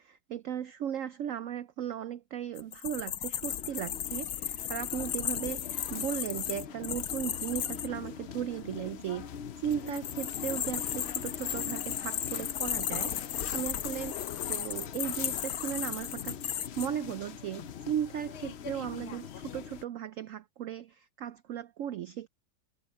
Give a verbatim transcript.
এটা শুনে আসলে আমার এখন অনেকটাই ভালো লাগছে, স্বস্তি লাগছে। আর আপনি যেভাবে বললেন যে একটা নতুন জিনিস আসলে আমাকে ধরিয়ে দিলেন যে চিন্তার ক্ষেত্রেও যে আসলে ছোট, ছোট ভাগে ভাগ করে করা যায়। আমি আসলে উম এই জিনিসটা শুনে না আমার হঠাৎ মনে হলো যে চিন্তার ক্ষেত্রেও আমরা যদি ছোট, ছোট ভাগে ভাগ করে কাজগুলা করি সে